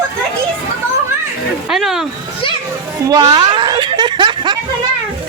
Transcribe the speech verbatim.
Ano? Shit! Wow! Ito na!